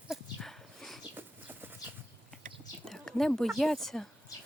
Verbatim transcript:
Так, не бояться